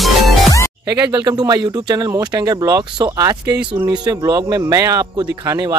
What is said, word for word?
Hey guys, welcome to my YouTube channel most anger blog. सो आज के इस उन्नीसवें blog में मैं आपको दिखाने वाला